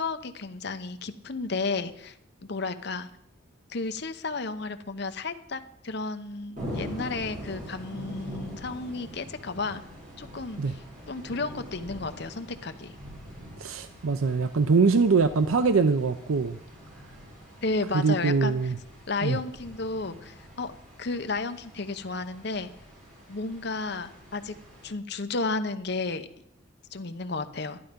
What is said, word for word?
추억이 굉장히 깊은데 뭐랄까 그 실사화 영화를 보면 살짝 그런 옛날의 그 감성이 깨질까 봐 조금 네. 좀 두려운 것도 있는 것 같아요, 선택하기. 맞아요. 약간 동심도 약간 파괴되는 것 같고, 네, 맞아요. 약간 그리고, 네, 라이온 킹도 어, 그 라이온 킹 되게 좋아하는데 뭔가 아직 좀 주저하는 게 좀 있는 것 같아요.